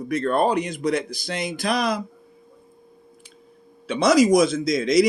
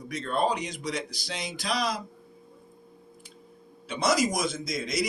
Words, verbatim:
a bigger audience, but at the same time, the money wasn't there. They